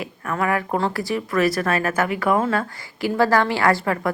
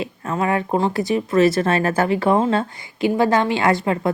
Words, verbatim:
আমার আর কোনো কিছুর প্রয়োজন হয় না, দামি গহনা কিংবা দামি আসবাবপত্র